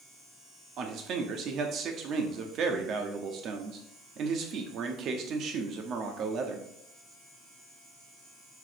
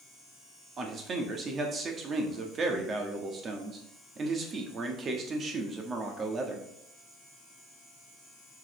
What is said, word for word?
On his fingers he had six rings of very valuable stones, and his feet were encased in shoes of Morocco leather.